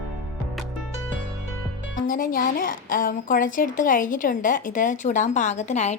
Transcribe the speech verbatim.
അങ്ങനെ ഞാൻ കുഴച്ചെടുത്ത് കഴിഞ്ഞിട്ടുണ്ട്. ഇത് ചുടാൻ പാകത്തിനായിട്ട്